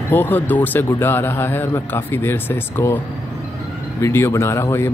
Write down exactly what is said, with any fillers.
बहुत दूर से गुड्डा आ रहा है और मैं काफ़ी देर से इसको वीडियो बना रहा हूँ। ये